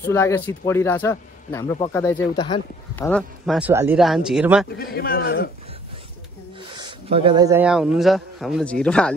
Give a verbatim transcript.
सुलागे शीत पडिरहेछ अनि हाम्रो पक्का दाइ चाहिँ उता खान हैन मासु हालिरहन्छ झिरमा पक्का दाइ चाहिँ यहाँ हुनुहुन्छ हाम्रो झिरमा